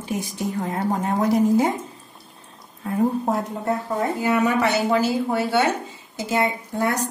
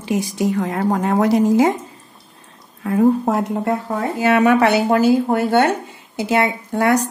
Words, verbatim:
Tasty হয় আৰু বনাব জানিলে আৰু সোৱাদ লগা হয়। এতিয়া আমাৰ পালেং পনীৰ হৈ গ'ল। এতিয়া লাষ্ট